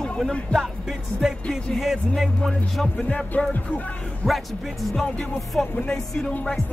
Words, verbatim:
When them thought bitches, they pigeon heads and they wanna jump in that bird coop. Ratchet bitches don't give a fuck when they see them racks.